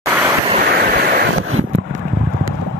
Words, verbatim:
(no speech)